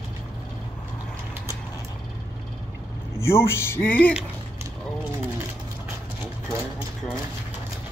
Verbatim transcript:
You see? Oh, okay, okay.